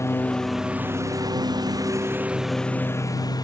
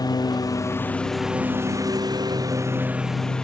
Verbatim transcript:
(no speech)